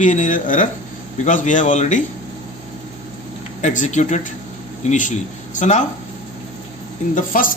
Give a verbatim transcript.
be an error because we have already executed initially. So now in the first